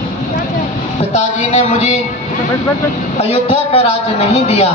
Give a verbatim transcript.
पिताजी ने मुझे अयोध्या का राज्य नहीं दिया।